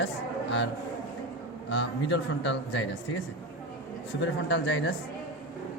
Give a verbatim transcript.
আর middle frontal জাইনাস, ঠিক আছে। Super frontal জাইনাস